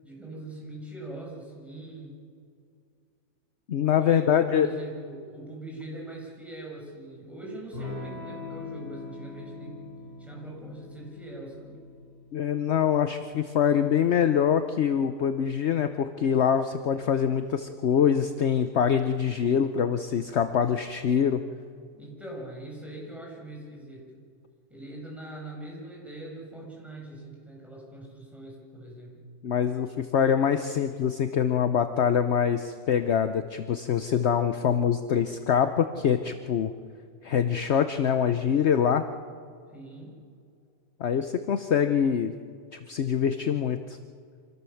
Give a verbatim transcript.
digamos assim, mentirosa, assim. Na É, igual, por verdade, exemplo, o P U B G ele é mais fiel, assim. Hoje eu não sei como é que deve estar o jogo, mas antigamente ele tinha a proposta de ser fiel, sabe? é, não, acho que Free Fire é bem melhor que o P U B G, né? Porque lá você pode fazer muitas coisas, tem parede de gelo para você escapar dos tiros. Então, é isso aí que eu acho meio esquisito. Ele entra na, na mesma ideia do Fortnite, assim, que tem aquelas construções, por exemplo. Mas o Free Fire é mais simples, assim, que é numa batalha mais pegada. Tipo assim, você dá um famoso três K, que é tipo headshot, né? Uma gíria lá. Sim. Aí você consegue, tipo, se divertir muito.